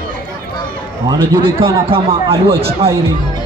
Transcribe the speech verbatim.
wanajulikana kama Aluach Airi.